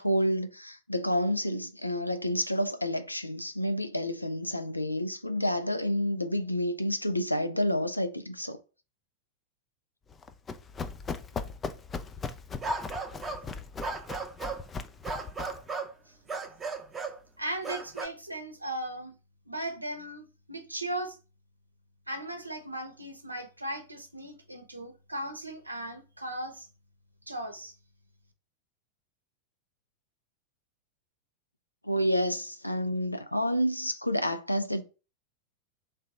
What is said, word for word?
hold the councils uh, like instead of elections. Maybe elephants and whales would gather in the big meetings to decide the laws, I think so. And that makes sense. Um, but then, with cheers, animals like monkeys might try to sneak into counseling and cause chores. Oh, yes, and owls could act as the